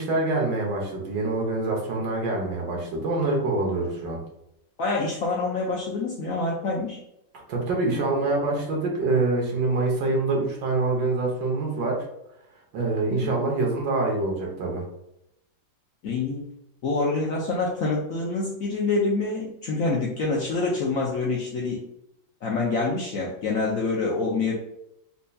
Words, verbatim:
işler gelmeye başladı. Yeni organizasyonlar gelmeye başladı. Onları kovalıyoruz şu an. Bayağı iş falan almaya başladınız mı ya? Harikaymış. Tabii tabii iş almaya başladık. Ee, şimdi Mayıs ayında üç tane organizasyonumuz var. Ee, İnşallah yazın daha iyi olacak tabii. İyi. Bu organizasyonlar tanıdığınız birileri mi? Çünkü hani dükkan açılır açılmaz böyle işleri hemen gelmiş ya. Genelde öyle olmayıp